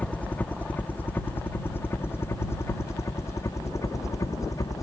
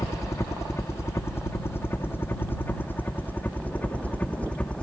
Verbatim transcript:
(no speech)